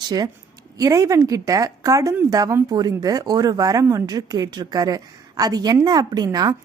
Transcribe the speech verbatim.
இறைவன் கிட்ட கடும் தவம் புரிந்து ஒரு வரம் ஒன்று கேட்டிருக்காரு. அது என்ன அப்படின்னா,